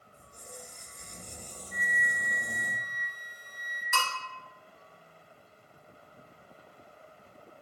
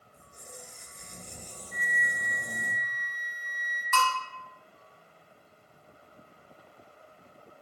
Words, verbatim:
(no speech)